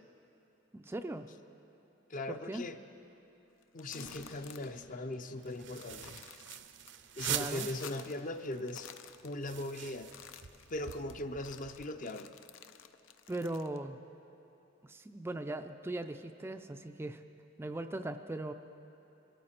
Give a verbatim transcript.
¿En serio? Claro, ¿Por porque, uy, es que caminar es para mí súper importante. Y si claro. pierdes una pierna, pierdes full la movilidad. Pero como que un brazo es más piloteable. Pero, sí, bueno, ya tú ya elegiste eso, así que no hay vuelta atrás, pero